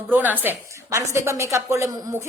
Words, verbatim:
ব্রণ আসে, মানুষ দেখবা মেকআপ করলে মুখে